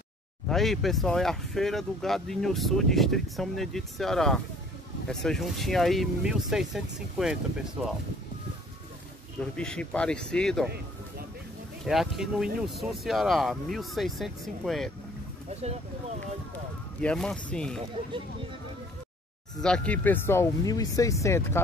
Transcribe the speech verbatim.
Aí pessoal, é a feira do gado de Inhuçu, distrito de São Benedito, Ceará. Essa juntinha aí, mil seiscentos e cinquenta, pessoal. Os bichinhos parecidos, ó. É aqui no Inhuçu, Ceará, mil seiscentos e cinquenta. E é mansinho. Esses aqui, pessoal, mil e seiscentos.